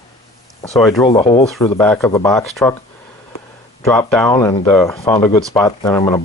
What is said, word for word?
So I drilled a hole through the back of the box truck, dropped down, and uh, found a good spot. Then I'm going to